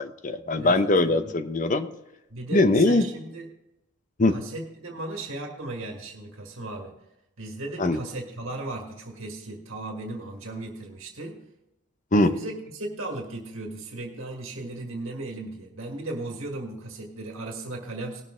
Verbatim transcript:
Sanki. Hani ben de öyle hatırlıyorum. Bir Bir de de sen neyi şimdi Hıh. kaset dedin bana şey aklıma geldi şimdi Kasım abi. Bizde de bir Hani kaset çalar vardı çok eski. Ta benim amcam getirmişti. Hı. O bize kaset de alıp getiriyordu sürekli aynı şeyleri dinlemeyelim diye. Ben bir de bozuyordum bu kasetleri arasına kalem